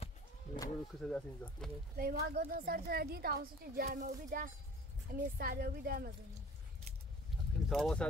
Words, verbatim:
Lei ma godo sarta di ta osu ti jar mo bi da ami sare bi da ma